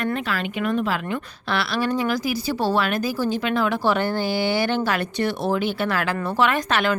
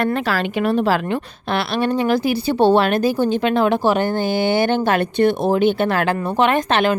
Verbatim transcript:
തന്നെ കാണിക്കണമെന്ന് പറഞ്ഞു. അങ്ങനെ ഞങ്ങൾ തിരിച്ചു പോവുകയാണ്. ഇതേ കുഞ്ഞിപ്പെണ്ണ് അവിടെ കുറേ നേരം കളിച്ച് ഓടിയൊക്കെ നടന്നു. കുറേ സ്ഥലമുണ്ട്